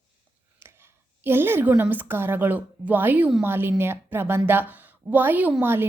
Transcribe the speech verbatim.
ಎಲ್ಲರಿಗೂ ನಮಸ್ಕಾರಗಳು. ವಾಯು ಮಾಲಿನ್ಯ ಪ್ರಬಂಧ. ವಾಯು ಮಾಲಿನ್ಯ